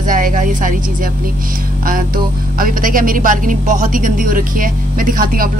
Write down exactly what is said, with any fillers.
आएगा ये सारी चीजें अपनी। आ, तो अभी पता है क्या, मेरी बालकनी बहुत ही गंदी हो रखी है, मैं दिखाती हूँ आप लोग।